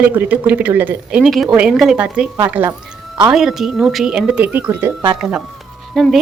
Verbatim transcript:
குறித்து குறிப்பிட்டுள்ளது. இன்னைக்கு ஒரு எண்களை பற்றி பார்க்கலாம். ஆயிரத்தி நூற்றி எண்பத்தி எட்டு குறித்து பார்க்கலாம். நம்